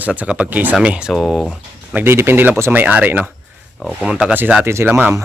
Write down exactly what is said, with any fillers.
at saka pagkisame. So nagdidepende lang po sa may-ari, no. O, pumunta kasi sa atin sila ma'am.